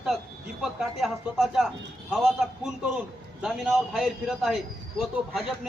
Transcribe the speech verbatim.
दीपक काटे हा स्वतःच्या भावाचा खून करून जामिनावर बाहेर फिरत आहे व तो भाजपने